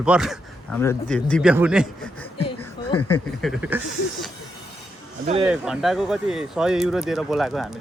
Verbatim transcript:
पर हाम्रो दिव्या पुने हामीले घन्टाको कति सय युरो दिएर बोलाएको हामी